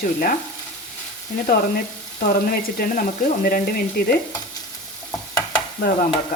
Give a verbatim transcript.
ഇല്ല. ഇങ്ങനെ തുറന്ന് തുറന്ന് വെച്ചിട്ടുണ്ട് നമുക്ക് ഒന്ന് രണ്ട് മിനിറ്റ് ഇത് വേവാൻ വെക്കാം.